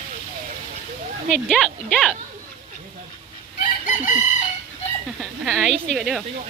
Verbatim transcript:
Hey, duck, duck. Aish tengok dia.